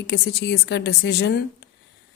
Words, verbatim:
किसी चीज़ का डिसीजन